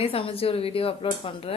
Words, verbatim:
சமைச்சு ஒரு video upload பண்றேன்.